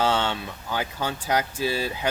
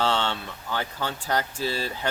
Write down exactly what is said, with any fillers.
Um, I contacted Heather